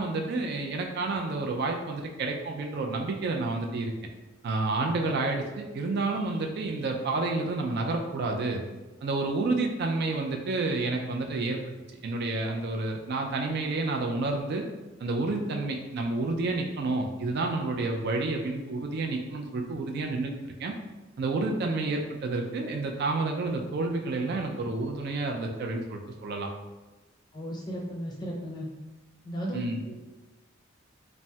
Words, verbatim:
வந்துட்டு எனக்கான அந்த ஒரு வாய்ப்பு வந்துட்டு கிடைக்கும் அப்படின்ற ஒரு நம்பிக்கையில நான் வந்துட்டு இருக்கேன். ஆ ஆண்டுகள் ஆயிடுச்சு. இருந்தாலும் வந்துட்டு இந்த பாதையிலிருந்து நம்ம நகரக்கூடாது. அந்த ஒரு உறுதித்தன்மை வந்துட்டு எனக்கு வந்துட்டு ஏற்பட்டுச்சு. என்னுடைய அந்த ஒரு நான் தனிமையிலேயே நான் அத உணர்ந்து, அந்த உறுதித்தன்மை நம்ம உறுதியா நிக்கணும். இதுதான் நம்மளுடைய வழி அப்படின்னு உறுதியா நிக்கணும்னு சொல்லிட்டு உறுதியா நின்னுட்டு இருக்கேன். அந்த உறுதித்தன்மை ஏற்பட்டதற்கு இந்த தாமதங்கள், இந்த தோல்விகள் எல்லாம் எனக்கு ஒரு உறுதுணையா இருந்துச்சு அப்படின்னு சொல்லிட்டு சொல்லலாம். ஓ! சிறப்புங்க, சிறப்புங்க. அதாவது ம்.